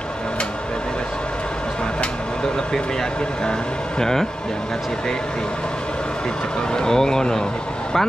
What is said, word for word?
berarti mas, mas matang untuk lebih meyakinkan ya diangkat C T I dicekel. Oh ngono.